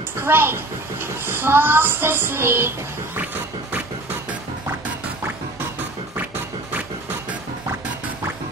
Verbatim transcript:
Greg, fast asleep.